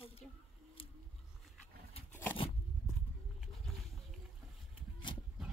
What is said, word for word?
Где?